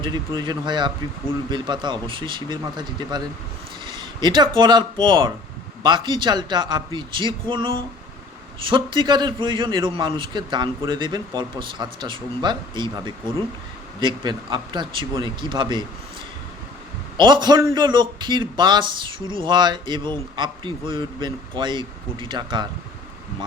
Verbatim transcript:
যদি প্রয়োজন হয় আপনি ফুল বেলপাতা অবশ্যই শিবের মাথায় দিতে পারেন। এটা করার পর বাকি চালটা আপনি যে কোনো সত্যিকারের প্রয়োজন এরকম মানুষকে দান করে দেবেন। পরপর সাতটা সোমবার এইভাবে করুন, দেখবেন আপনার জীবনে কিভাবে অখণ্ড লক্ষ্মীর বাস শুরু হয় এবং আপনি হয়ে উঠবেন কয়েক কোটি টাকার